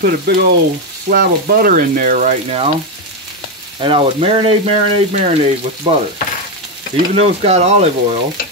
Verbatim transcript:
Put a big old slab of butter in there right now, and I would marinate, marinate, marinate with butter. Even though it's got olive oil,